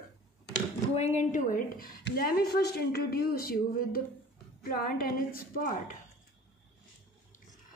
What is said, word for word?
going into it, let me first introduce you with the plant and its part.